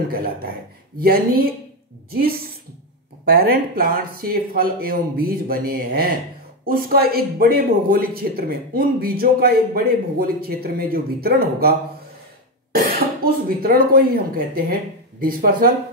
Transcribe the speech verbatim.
कहलाता है। यानी जिस पेरेंट प्लांट से फल एवं बीज बने हैं उसका एक बड़े भौगोलिक क्षेत्र में, उन बीजों का एक बड़े भौगोलिक क्षेत्र में जो वितरण होगा उस वितरण को ही हम कहते हैं डिस्पर्सल